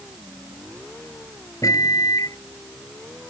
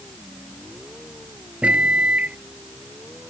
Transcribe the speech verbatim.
(no speech)